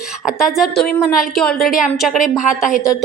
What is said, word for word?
आता जर तुम्ही म्हणाल की ऑलरेडी आमच्याकडे भात आहे तर